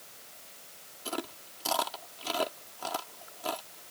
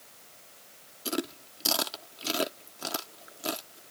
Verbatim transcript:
(no speech)